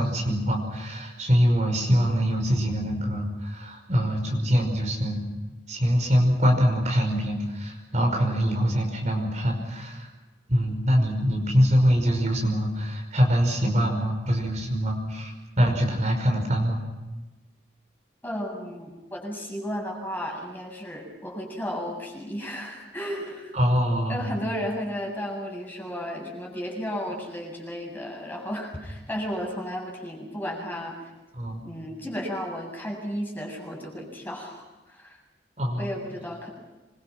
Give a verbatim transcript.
情况，所以我希望能有自己的那个呃主见，就是先先关弹幕看一遍，然后可能以后再开弹幕看。嗯，那你你平时会就是有什么看番习惯吗？或者有什么让你觉得很爱看的番吗？嗯，我的习惯的话，应该是我会跳 O P。有很多哦，人会在弹幕里说什么“别跳”之类之类的，然后，但是我从来不听，不管他，哦，嗯，基本上我看第一集的时候就会跳，我也不哦。知道，可能。